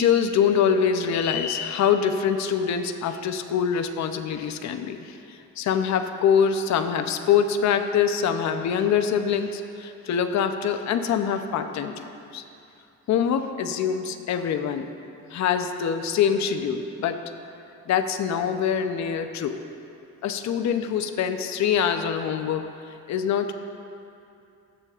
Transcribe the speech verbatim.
Teachers don't always realize how different students' after school responsibilities can be. Some have chores, some have sports practice, some have younger siblings to look after, and some have part time jobs. Homework assumes everyone has the same schedule, but that's nowhere near true. A student who spends three hours on homework is not